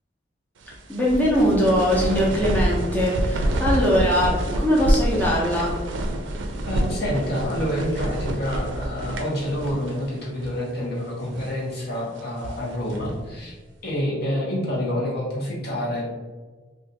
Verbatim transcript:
Benvenuto, signor Clemente. Allora, come posso aiutarla? Eh, senta, allora in pratica eh, oggi al lavoro mi hanno detto che dovrei attendere una conferenza a, a Roma e eh, in pratica volevo approfittare.